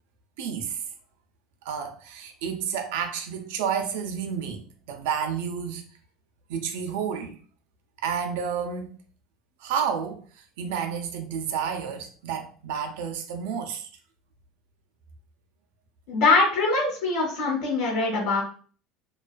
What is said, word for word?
Peace. Uh, it's uh, actually the choices we make, the values which we hold, and um, how we manage the desires that matters the most. That reminds me of something I read about.